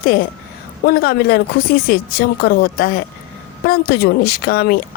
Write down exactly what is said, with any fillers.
हैं उनका मिलन खुशी से जमकर होता है, परंतु जो निष्कामी